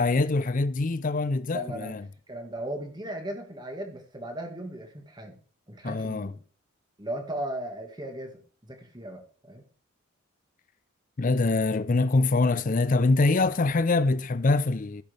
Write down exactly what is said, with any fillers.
الاعياد والحاجات دي طبعا لا لا بتزقنا لا، مفيش يعني. الكلام ده. هو بيدينا اجازه في الاعياد، بس بعدها بيوم بيبقى فيه امتحان، امتحان اه. تقيل. لو انت اه في اجازه ذاكر فيها بقى، فاهم؟ لا ده ربنا يكون في عونك سنة. طب انت ايه اكتر حاجة بتحبها في